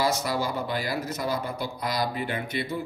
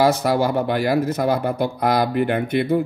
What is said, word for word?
sawah papayan, jadi sawah patok A, B, dan C itu